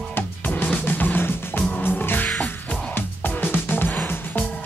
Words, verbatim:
(no speech)